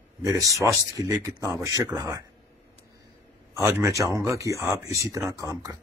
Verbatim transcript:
मेरे स्वास्थ्य के लिए कितना आवश्यक रहा है। आज मैं चाहूंगा कि आप इसी तरह काम करते